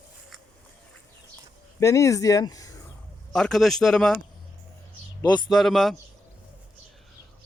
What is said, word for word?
Beni izleyen arkadaşlarıma, dostlarıma,